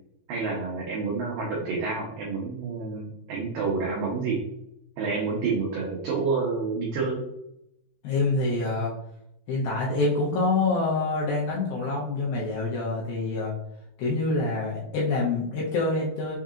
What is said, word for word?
hay là em muốn ờ, hoạt động thể thao, em muốn ờ, đánh cầu đá bóng gì, hay là em muốn tìm một ờ, chỗ ờ, đi chơi? Em thì ờ, hiện tại thì em cũng có ờ, đang đánh cầu lông, nhưng mà dạo giờ thì ờ, kiểu như là em làm em chơi em chơi